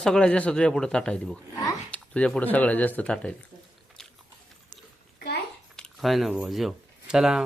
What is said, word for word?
सगळ्यात जास्त तुझ्या पुढे ताटा आहे बघ, तुझ्या पुढे सगळ्यात जास्त ताटा आहे काय काय ना बाबा जेव चला.